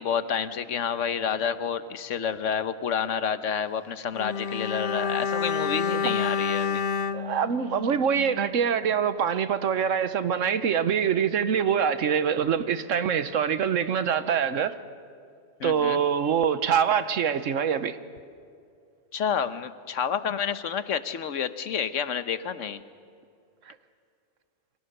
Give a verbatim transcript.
बहुत टाइम से कि हाँ भाई राजा को इससे लड़ रहा है, वो पुराना राजा है, वो अपने साम्राज्य के लिए लड़ रहा है। ऐसा कोई मूवी ही नहीं आ रही है अभी। अब अभी वही है, घटिया घटिया मतलब पानीपत वगैरह ये सब बनाई थी अभी रिसेंटली। वो चीजें मतलब इस टाइम में हिस्टोरिकल देखना चाहता है अगर तो हम्म। वो छावा अच्छी आई थी भाई अभी। अच्छा, म- छावा का मैंने सुना कि अच्छी मूवी अच्छी है क्या, मैंने देखा नहीं।